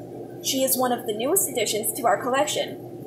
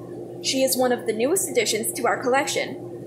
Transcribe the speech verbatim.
She is one of the newest additions to our collection.